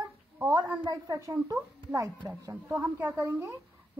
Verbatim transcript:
और unlike fraction to like fraction. तो हम क्या करेंगे,